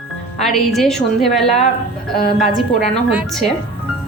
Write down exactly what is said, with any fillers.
আর এই যে সন্ধেবেলা বাজি পোড়ানো হচ্ছে।